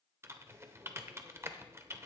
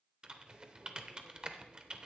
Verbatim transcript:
(no speech)